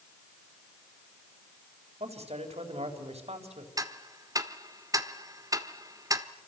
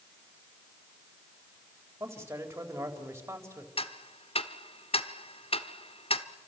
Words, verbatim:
Once he started toward the north in response to it.